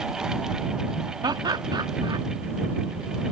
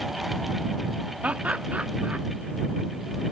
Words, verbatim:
(no speech)